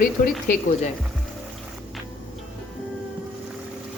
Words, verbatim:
थोड़ी थोड़ी थिक हो जाए।